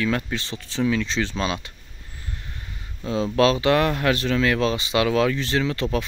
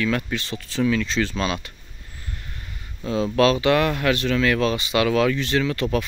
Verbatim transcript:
Qiymət bir sot üçün min iki yüz manat. Bağda hər cürə meyvə ağacları var. yüz iyirmi topa